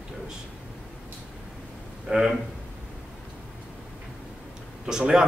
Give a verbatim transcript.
Tuossa Lean